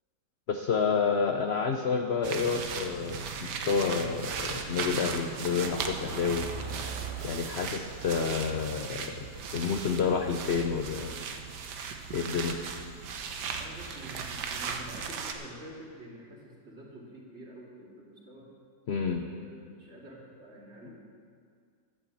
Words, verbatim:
بس آه، انا عايز اسالك بقى ايه رايك في مستوى النادي الاهلي بما انك كنت اهلاوي؟ يعني حاسس آه، الموسم ده راح لفين ولا ايه الدنيا؟ الفترة اللي فاتت لأن حاسس تذبذب فيه كبير أوي في في المستوى. امم. مش قادر أحط يعني هل